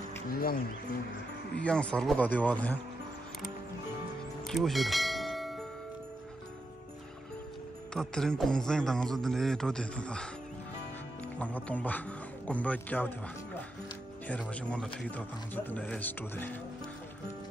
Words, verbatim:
一样一样살고 다 되어왔네요. 끼우시다. 다들은 공생 당수들이 로데다다. 랑가 동바 곰바 껴대봐. 해로 가지고 올라 되기도 당수들이 에스토데.